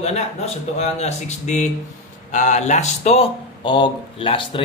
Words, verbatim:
ana no sa tuang six D uh, last to og last